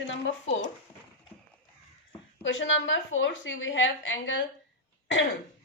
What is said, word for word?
Number four. Question number four. See, we have angle